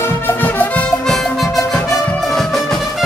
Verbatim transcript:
(no speech)